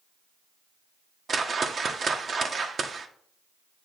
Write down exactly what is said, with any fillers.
(no speech)